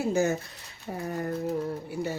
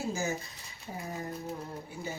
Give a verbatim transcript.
இந்த இந்த